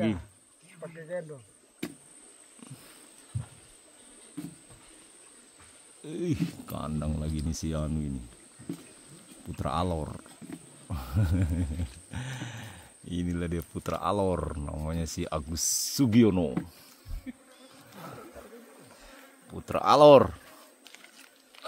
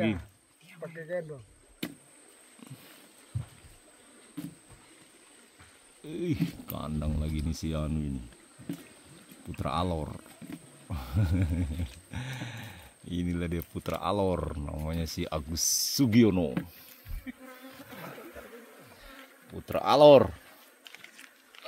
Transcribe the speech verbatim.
Ih, kandang lagi nih si anu ini. Putra Alor. Inilah dia Putra Alor, namanya si Agus Sugiono. Putra Alor.